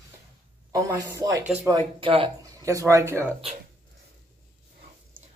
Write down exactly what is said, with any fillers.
On my flight, guess what I got? Guess what I got?